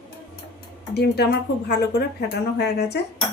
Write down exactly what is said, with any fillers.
ডিমটা আমার খুব ভালো করে ফেটানো হয়ে গেছে।